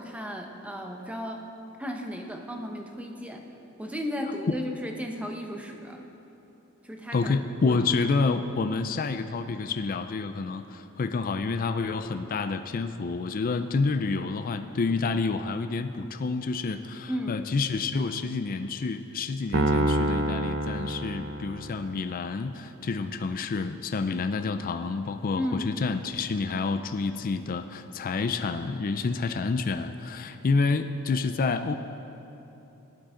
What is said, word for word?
看，呃，我不知道看的是哪本，方不方便推荐？我最近在读的就是剑桥艺术史，就是它讲 OK，我觉得我们下一个 topic 去聊这个可能会更好，因为它会有很大的篇幅。我觉得针对旅游的话，对于意大利我还有一点补充，就是呃，即使是我十几年去十几年前去的意大利，但是比如像米兰这种城市，像米兰大教堂，包括火车站，其实你还要注意自己的财产、人身财产安全，因为就是在欧